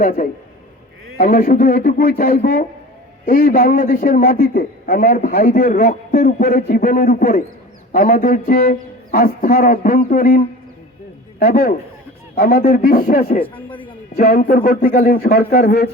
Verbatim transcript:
চাই। আমরা শুধু এটুকুই চাইবো, এই বাংলাদেশের মাটিতে আমার ভাইদের রক্তের উপরে, জীবনের উপরে আমাদের যে আস্থার অভ্যন্তরীণ এবং আমাদের বিশ্বাসের যে অন্তর্বর্তীকালীন সরকার হয়েছে